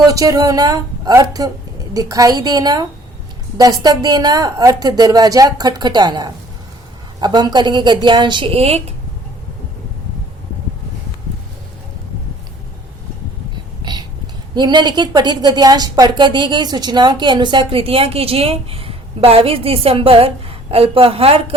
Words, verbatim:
गोचर होना अर्थ दिखाई देना, दस्तक देना अर्थ दरवाजा खटखटाना। अब हम करेंगे गद्यांश एक। निम्नलिखित पठित गद्यांश पढ़कर दी गई सूचनाओं के अनुसार कृतियां कीजिए। बाईस दिसंबर अल्पाहार